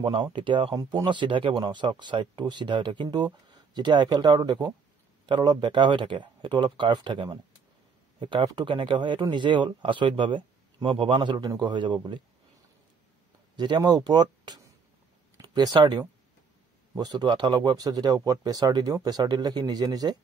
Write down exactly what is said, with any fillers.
বনাও তেতিয়া সম্পূৰ্ণ সিধাকে বনাও চাওক সাইডটো সিধা হৈ থাকে কিন্তু যেতিয়া আইফেল টাৱাৰটো দেখো তাৰ অলপ বেকা হৈ থাকে এটো অলপ কাৰ্ভ থাকে মানে এই কাৰ্ভটো কেনেকৈ হয় এটো নিজেই হল আচৰিত ভাবে মই ভবা নাছিলো তেনেকুৱা হৈ যাব বুলি যেতিয়া মই ওপৰত প্ৰেসাৰ দিও বস্তুটো আঠা লগোৱাৰ পিছত যেতিয়া ওপৰত প্ৰেসাৰ দি দিও প্ৰেসাৰ দিলে কি নিজে নিজে